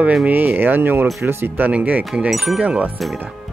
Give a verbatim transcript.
뱀이 애완용으로 기를 수 있다는 게 굉장히 신기한 것 같습니다.